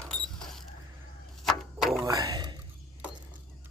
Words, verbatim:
โอ้ย